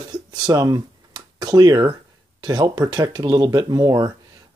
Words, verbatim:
some clear to help protect it a little bit more.